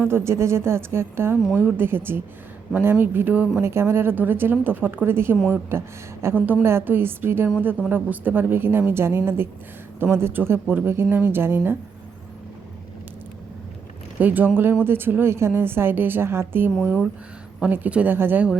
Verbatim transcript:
তো যেতে যেতে আজকে একটা ময়ূর দেখেছি, মানে আমি ভিডিও মানে ক্যামেরাটা ধরেছিলাম তো ফট করে দেখি ময়ূরটা। এখন তোমরা এত স্পিডের মধ্যে তোমরা বুঝতে পারবে কি না আমি জানি না, দেখ তোমাদের চোখে পড়বে কি না আমি জানি না। তো এই জঙ্গলের মধ্যে ছিল, এখানে সাইডে এসে হাতি ময়ূর অনেক কিছু দেখা যায়।